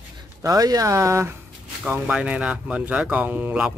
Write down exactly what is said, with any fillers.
Tới uh, còn bài này nè, mình sẽ còn lọc